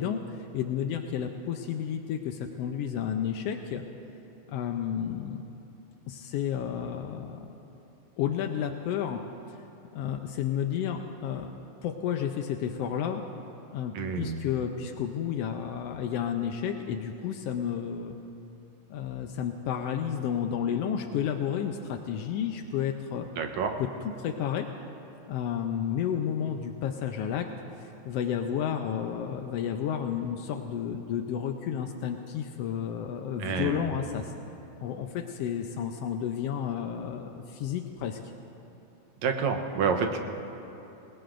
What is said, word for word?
et de me dire qu'il y a la possibilité que ça conduise à un échec, euh, c'est, euh, au-delà de la peur, euh, c'est de me dire euh, pourquoi j'ai fait cet effort-là, euh, puisque, puisqu'au bout il y a, il y a un échec, et du coup ça me, euh, ça me paralyse dans, dans l'élan. Je peux élaborer une stratégie, je peux, être, je peux tout préparer, euh, mais au moment du passage à l'acte, il va y avoir, euh, va y avoir une sorte de, de, de recul instinctif euh, violent. Hein, ça, en, en fait, c'est, ça, ça en devient euh, physique presque. D'accord. Ouais, en fait,